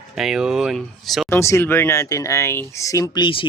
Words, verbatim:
Ayun. So, itong silver natin ay Simplicity.